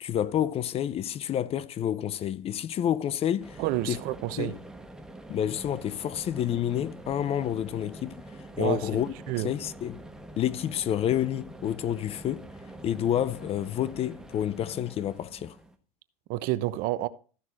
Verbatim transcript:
tu vas pas au conseil, et si tu la perds, tu vas au conseil. Et si tu vas au conseil, Quoi, le, t'es c'est quoi le conseil? forcé, bah justement, t'es forcé d'éliminer un membre de ton équipe. Et en Ah, c'est gros, le dur. conseil, c'est l'équipe se réunit autour du feu et doivent euh, voter pour une personne qui va partir. Ok, donc en,